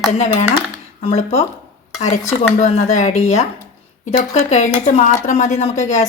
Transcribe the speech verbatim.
തന്നെ വേണം നമ്മളിപ്പോൾ അരച്ച് കൊണ്ടുവന്നത് ആഡ് ചെയ്യുക. ഇതൊക്കെ കഴിഞ്ഞിട്ട് മാത്രം മതി നമുക്ക് ഗ്യാസ്